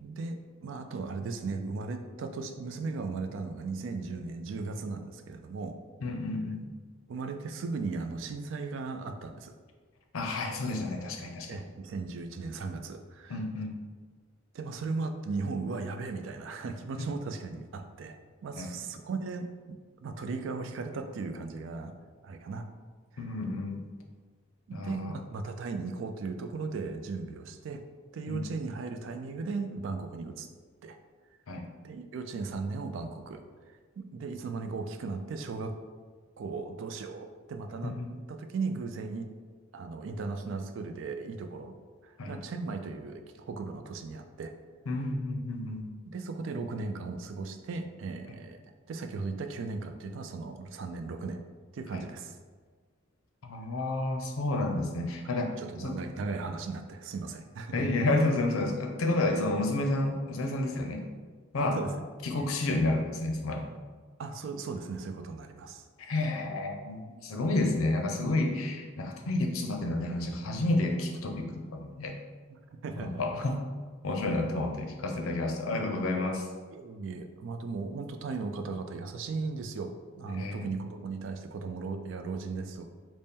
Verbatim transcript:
で、まあ、あとあれですね、生まれた年、娘が生まれたのがにせんじゅうねんじゅうがつなんですけれども、うんうん。生まれてすぐにあの震災があったんです。あ、はい、そうでしたね。確かに確かに。え、にせんじゅういちねんさんがつ。うんうん。で、まあ、それもあって日本、うわ、やべえみたいな気持ちも確かにあって、まあ、そえそこで、まあ、トリガーを引かれたっていう感じが、あれかな。うんうんうん。で、まあ、あまたタイに行こうというところで準備をして、で、あ、うん。幼稚園に入るタイミングでバンコクに移って、はい。で、幼稚園さんねんをバンコク。で、いつの間にか大きくなって、小学校どうしようってまたなったうんうん。時に偶然い、あの、インターナショナルスクールでいいところがはい。チェンマイという北部の都市にあって、うんうんうんうん。で、そこでろくねんかんを過ごして、えーで、先ほど言ったきゅうねんかんっていうのはそのさんねん、ろくねんっていう感じではい。す。ああ、そうなんですね。あ、で、ちょっとそ、長い長い話になってすいません。え、いや、ありがとうございます。ってことは、その娘さん、娘さんですよね。そうです。は、帰国子女になるんですね、つまり。あ、そう、そうですね。そういうことになります。へえ、すごいですね。なんかすごい、なんかタイで子育てなんて話が初めて聞くトピックだったので、なんか面白いなって思って聞かせていただきました。ありがとうございます。いえ、まあでも本当タイの方々優しいんですよ。あの、特に子供に対して子供や老人ですと